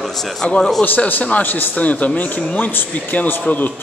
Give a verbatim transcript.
processo. Agora, você, você não acha estranho também que muitos pequenos produtores